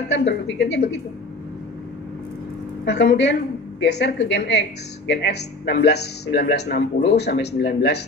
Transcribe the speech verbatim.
kan berpikirnya begitu. Nah, kemudian geser ke Gen X, Gen X enam belas, seribu sembilan ratus enam puluh sampai seribu sembilan ratus